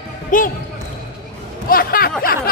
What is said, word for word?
Boom!